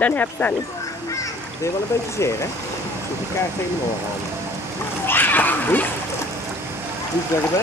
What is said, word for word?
Dan heb staan. Ben je wel een beetje zeer, hè? Dus ik krijg geen oren aan. Goed? Goed, ben je erbij?